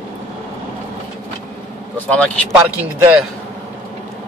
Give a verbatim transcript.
Teraz mam jakiś parking D.